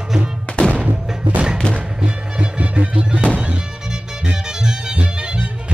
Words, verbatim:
(no speech)